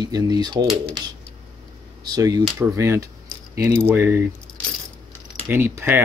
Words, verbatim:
in these holes, so you would prevent any way, any path